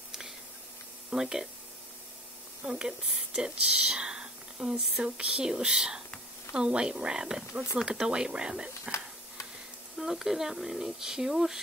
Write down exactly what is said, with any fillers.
Look at, look at Stitch. He's so cute. A white rabbit. Let's look at the white rabbit. Look at him, isn't he cute?